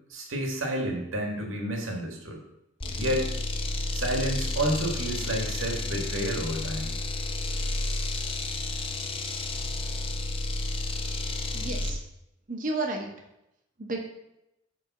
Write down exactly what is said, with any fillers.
stay silent than to be misunderstood. Yet, silence also feels like self betrayal over time. Yes, you are right. Be-